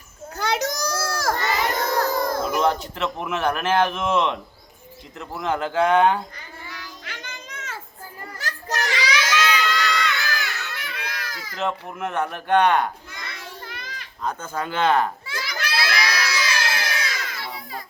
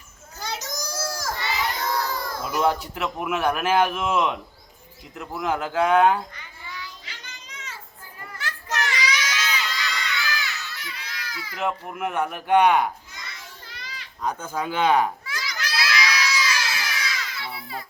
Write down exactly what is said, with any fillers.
खडू आज चित्र पूर्ण झालं नाही अजून. चित्र पूर्ण झालं का? चित्र पूर्ण झालं का? आता सांगा. मका